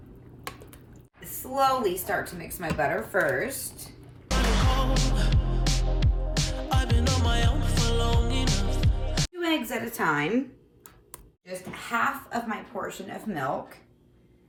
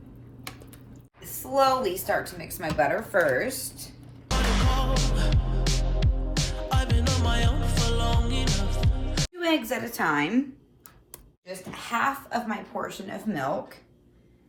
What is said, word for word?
Slowly start to mix my butter first. I've been on my own for long enough. Two eggs at a time. Just half of my portion of milk.